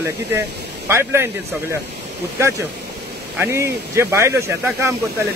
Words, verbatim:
कितें पायपलायन दिली सगळ्यांक उदकाच्यो आनी जे बायलो शेतां काम करताले